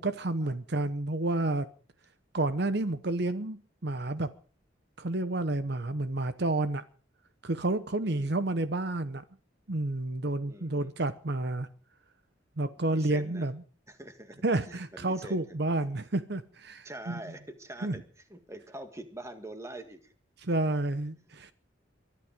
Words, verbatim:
ก็ทำเหมือนกันเพราะว่าก่อนหน้านี้ผมก็เลี้ยงหมาแบบเขาเรียกว่าอะไรหมาเหมือนหมาจรอ่ะคือเขาเขาหนีเข้ามาในบ้านอ่ะอืมโดนอืโดนกัดมาแล้วก็มีเลี้ยงแบบ เซนส์นะมันเข้ามีเซถูนส์กบ้าน ใช่ใช่ไปเข้าผิดบ้านโดนไล่อีกใช่